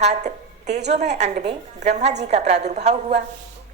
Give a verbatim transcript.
अर्थात तेजोमय अंड में ब्रह्मा जी का प्रादुर्भाव हुआ।